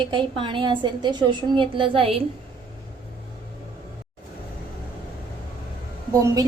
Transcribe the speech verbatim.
जे काही पाणी असेल ते शोषून घेतलं जाईल। बोंबील